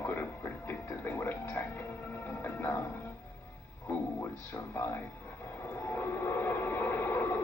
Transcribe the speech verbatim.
Could have predicted they would attack. And now, who would survive?